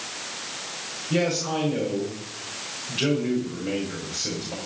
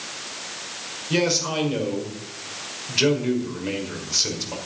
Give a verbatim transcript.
Yes, I know. Joe knew the remainder of the sentence by